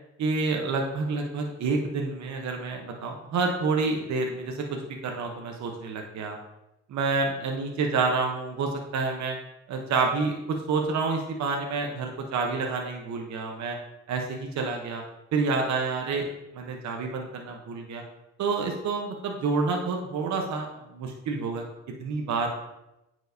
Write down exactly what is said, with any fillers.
कि लगभग-लगभग एक दिन में अगर मैं बताऊँ हर थोड़ी देर में जैसे कुछ भी कर रहा हूँ तो मैं सोचने लग गया। मैं अ, नीचे जा रहा हूँ, हो सकता है मैं अ, चाबी कुछ सोच रहा हूँ इसी बहाने मैं घर को चाबी लगाना ही भूल गया, मैं ऐसे ही चला गया। फिर याद आया अरे! मैंने चाबी बंद करना भूल गया। तो इसको मतलब जोड़ना तो थोड़ा-सा मुश्किल होगा कि कितनी बार